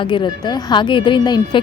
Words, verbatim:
ಆಗಿರುತ್ತೆ. ಹಾಗೆ ಇದರಿಂದ ಇನ್ಫೆಕ್ಷನ್